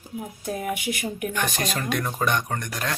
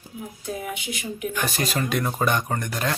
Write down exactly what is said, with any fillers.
ಮತ್ತೆ ಹಸಿ ಶುಂಠಿನ ಹಸಿ ಶುಂಠಿನೂ ಕೂಡ ಹಾಕೊಂಡಿದ್ದಾರೆ.